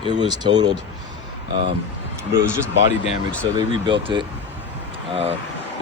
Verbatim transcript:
It was totaled, um, but it was just body damage, so they rebuilt it. Uh,